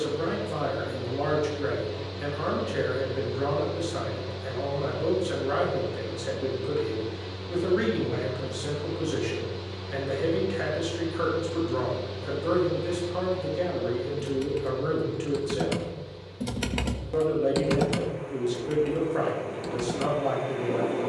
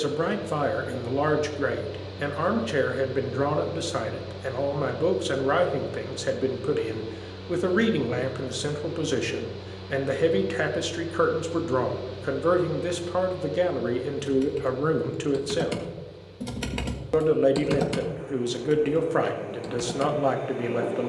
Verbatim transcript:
A bright fire in the large grate. An armchair had been drawn up beside it, and all my books and writing things had been put in, with a reading lamp in the central position, and the heavy tapestry curtains were drawn, converting this part of the gallery into a room to itself. Lady Linton, who is a good deal frightened and does not like to be left alone.